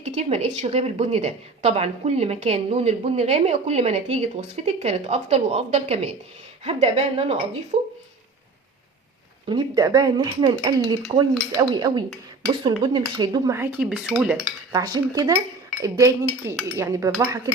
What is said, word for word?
كتير ما لقيتش الغاب البني ده. طبعا كل ما كان لون البني غامق كل ما نتيجه وصفتك كانت افضل وافضل كمان. هبدا بقى ان انا اضيفه ونبدا بقى ان احنا نقلب كويس قوي قوي. بصوا البن مش هيدوب معاكي بسهوله، فعشان كده ابداي ان انت يعني بالراحه كده